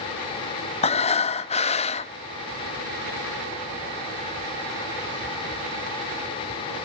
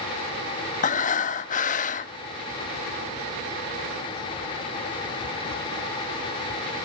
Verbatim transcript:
(no speech)